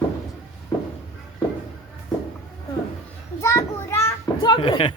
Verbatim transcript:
Jagura. Jagura.